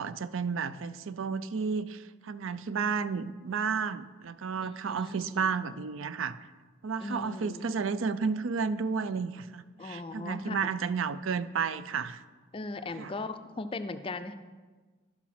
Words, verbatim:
จะเป็นแบบ flexible ที่ทำงานที่บ้านบ้างแล้วก็อืเข้าออฟฟิศบ้างแบมบนี้ค่ะเพราะว่าอืเข้าออฟฟิศก็จะได้มเจอเพื่อนๆด้วยอะไรอย่างเงี้ยค่ะอ๋อทำงานที่บ้านอาจค่ะจะเหงาเกินไปค่ะเออแอมค่ะก็คงเป็นเหมือนกัน